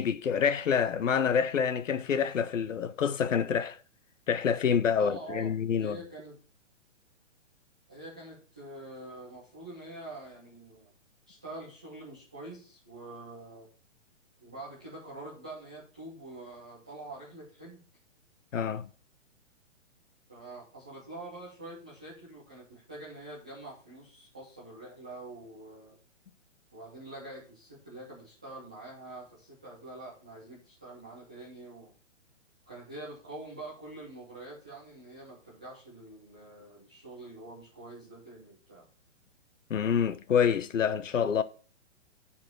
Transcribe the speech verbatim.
بيك رحلة معنى رحلة يعني كان في رحلة في القصة، كانت رحلة رحلة فين بقى، ولا اه اه يعني مين ولا؟ هي كانت هي كانت آه، المفروض ان هي يعني تشتغل الشغل مش كويس و... وبعد كده قررت بقى ان هي تتوب وطلع رحلة حج. اه. فحصلت لها بقى شوية مشاكل وكانت محتاجة ان هي تجمع فلوس خاصة بالرحلة و... وبعدين لجأت للست اللي هي كانت بتشتغل معاها، فالست قالت لها لا احنا عايزينك تشتغل معانا تاني. وكانت هي بتقاوم بقى كل المغريات، يعني ان هي ما ترجعش لل- للشغل اللي هو مش كويس ده تاني بتاع. امم كويس، لا ان شاء الله.